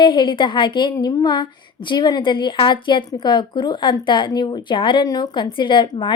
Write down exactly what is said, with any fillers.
ಹೇಳಿದ ಹಾಗೆ ನಿಮ್ಮ ಜೀವನದಲ್ಲಿ ಆಧ್ಯಾತ್ಮಿಕ ಗುರು ಅಂತ ನೀವು ಯಾರನ್ನು ಕನ್ಸಿಡರ್ ಮಾಡಿ